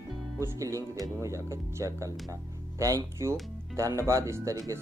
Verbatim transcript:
उसकी लिंक दे दूंगा, जाकर चेक कर लेना। थैंक यू, धन्यवाद। इस तरीके से